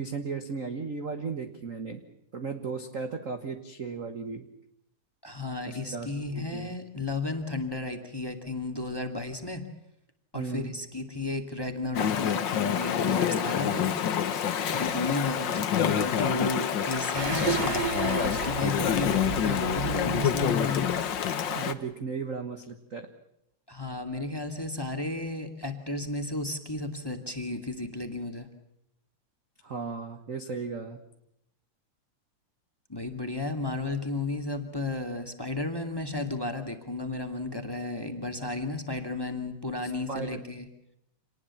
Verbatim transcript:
Recent years में आई है, ये वाली नहीं देखी मैंने, पर मेरा दोस्त कह रहा था काफी अच्छी है ये वाली भी। हाँ, इसकी इसकी है लव एंड थंडर आई थी आई थिंक दो हज़ार बाईस में। और फिर हम्म। इसकी थी एक रैग्नारोक ये दो हज़ार सत्रह में। और इस है एंड गेम वो देखने भी बड़ा मस्त लगता है। हाँ, मेरे ख्याल से सारे एक्टर्स में से उसकी सबसे अच्छी फिजिक लगी मुझे। हाँ ये सही कहा। भाई बढ़िया है, मार्वल की मूवीज। अब स्पाइडरमैन मैं शायद दोबारा देखूंगा, मेरा मन कर रहा है एक बार सारी ना स्पाइडरमैन पुरानी से स्पाइडर लेके।